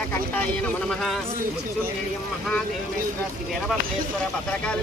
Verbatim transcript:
కంఠాయ నమః మృత్యుంజయం మహాదేవేంద్ర శ్రీ వీరభద్రేశ్వర భద్రకాళి